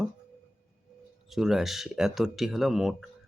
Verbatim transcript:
চুরাশি, এতটি হলো মোট